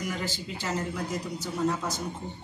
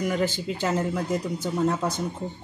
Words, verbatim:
recipe चॅनलमध्ये तुमचं मनापासून खूप